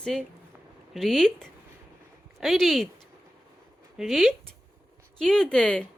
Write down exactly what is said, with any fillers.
যে রিত, এই রিত রিত কি হয়েছে?